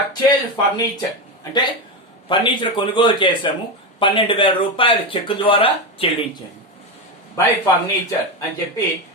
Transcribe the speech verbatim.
Purchase furniture అంటే furniture కొనుగోలు చేసాము, పన్నెండు వేల రూపాయలు చెక్ ద్వారా చెల్లించాము. బై ఫర్నిచర్ అని చెప్పి